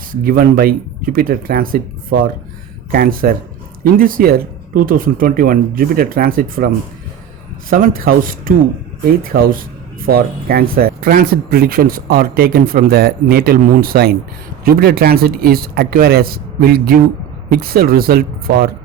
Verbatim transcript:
given by Jupiter transit for Cancer. In this year two thousand twenty-one, Jupiter transit from seventh house to eighth house for Cancer. Transit predictions are taken from the natal moon sign. Jupiter transit is Aquarius will give mixed result for